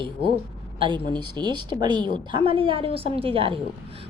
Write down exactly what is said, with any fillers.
हो? अरे मुनि श्रेष्ठ, बड़े योद्धा माने जा रहे हो, समझे जा रहे हो।